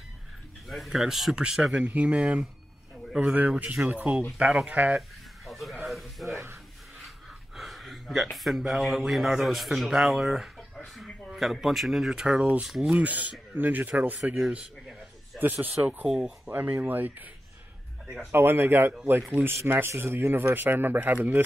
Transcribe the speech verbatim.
Got a Super seven He-Man over there, which is really cool. Battle Cat. We got Finn Balor, Leonardo as Finn Balor. Got a bunch of Ninja Turtles, loose Ninja Turtle figures. This is so cool. I mean, like, oh, and they got like loose Masters of the Universe. I remember having this.